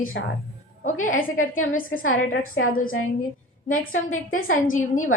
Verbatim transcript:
निशार। Okay, ऐसे करके हमें इसके सारे ड्रग्स याद हो जाएंगे। नेक्स्ट हम देखते हैं संजीवनी